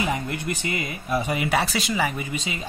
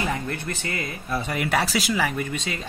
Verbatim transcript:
language we say, uh, sorry, in taxation language we say